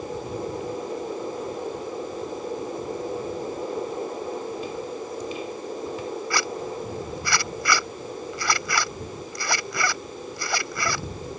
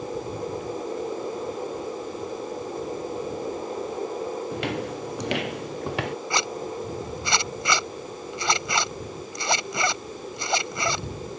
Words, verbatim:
(no speech)